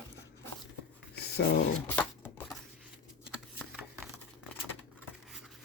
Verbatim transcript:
So